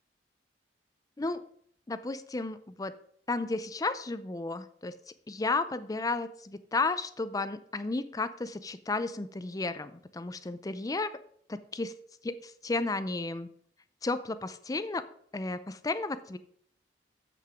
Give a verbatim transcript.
Ну, допустим, вот там, где я сейчас живу, то есть я подбирала цвета, чтобы он они как-то сочетались с интерьером, потому что интерьер, такие сте стены, они тёпло-пастельно э, пастельного цве